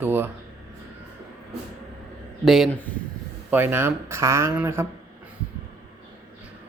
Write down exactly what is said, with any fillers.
ตัวเดนปล่อยน้ำค้างนะครับ